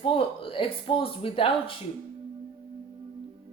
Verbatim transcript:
exposed without you.